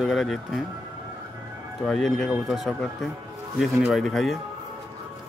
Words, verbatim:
वगैरह देते हैं। तो आइए इनके कबूतर शो करते हैं। ये सनी भाई दिखाइए।